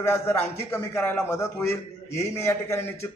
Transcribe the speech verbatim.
व्याजदर आणखी कमी करायला मदत होईल, हेही मी या ठिकाणी निश्चित